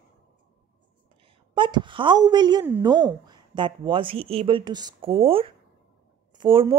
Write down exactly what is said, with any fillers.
But how will you know that was he able to score four more